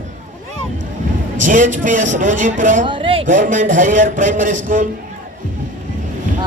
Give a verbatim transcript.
G H P S Rojipura Government Higher Primary School.